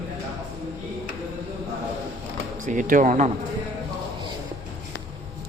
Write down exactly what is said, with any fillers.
Seat ഓണാണ്.